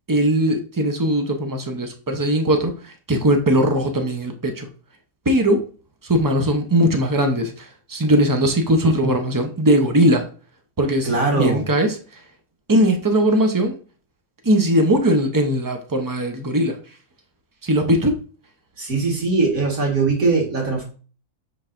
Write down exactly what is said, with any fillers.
él tiene su transformación de Super Saiyan cuatro, que es con el pelo rojo también en el pecho. Pero sus manos son mucho más grandes, sintonizando así con su transformación de gorila. Porque si bien Claro. caes, en esta transformación incide mucho en, en la forma del gorila. ¿Sí lo has visto? Sí, sí, sí. eh, O sea, yo vi que la